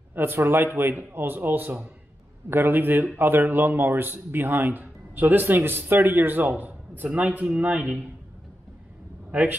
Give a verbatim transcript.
That's for lightweight also. Gotta leave the other lawnmowers behind. So this thing is thirty years old. It's a nineteen ninety. I actually